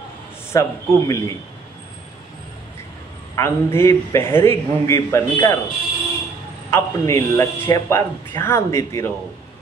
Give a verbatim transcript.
सबको मिली। अंधे बहरे गूंगे बनकर अपने लक्ष्य पर ध्यान देते रहो।